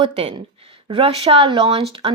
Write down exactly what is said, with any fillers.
Putin. Russia launched